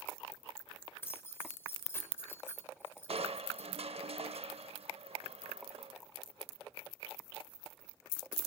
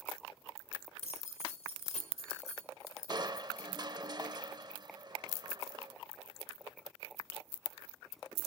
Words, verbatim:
(no speech)